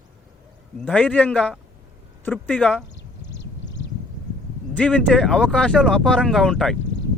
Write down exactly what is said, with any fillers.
ధైర్యంగా తృప్తిగా జీవించే అవకాశాలు అపారంగా ఉంటాయి.